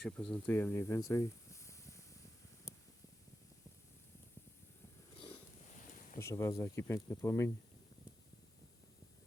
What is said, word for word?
się prezentuje mniej więcej. Proszę bardzo, jaki piękny płomień.